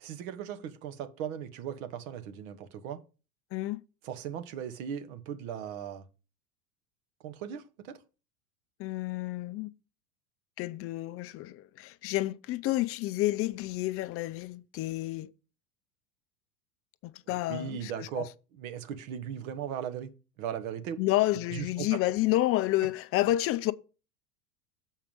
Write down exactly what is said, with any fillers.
Si c'est quelque chose que tu constates toi-même et que tu vois que la personne, elle te dit n'importe quoi, Mmh. forcément, tu vas essayer un peu de la contredire, peut-être? Mmh, peut-être de ouais, je je j'aime plutôt utiliser l'aiguiller vers la vérité. En tout cas, heu, Oui, ce que je pense. d'accord, mais est-ce que tu l'aiguilles vraiment vers la véri vers la vérité ou Non, je juste lui dis: contre-attaque? «Vas-y, non, heu, le la voiture, tu vois?»